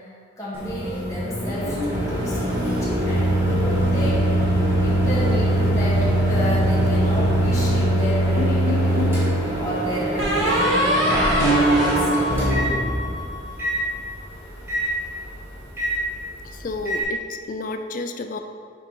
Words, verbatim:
comparing themselves to those rich, and they determine that uh, they cannot be share their identity or their So it's not just about